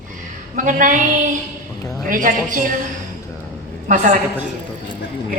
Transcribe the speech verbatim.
mengenai gereja kecil, masalah kecil.